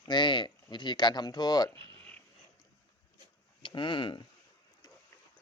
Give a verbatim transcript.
นี่วิธีการทำโทษอืม